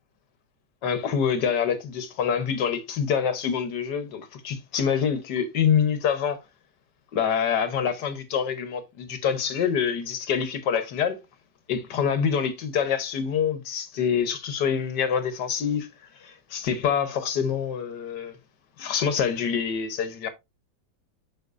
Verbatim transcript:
Un coup euh, derrière la tête de se prendre un but dans les toutes dernières secondes de jeu. Donc il faut que tu t'imagines qu'une minute avant, bah, avant la fin du temps règlement, du temps additionnel, euh, ils étaient qualifiés pour la finale. Et de prendre un but dans les toutes dernières secondes, c'était surtout sur une erreur défensive, c'était pas forcément, euh, forcément ça a dû les, ça a dû les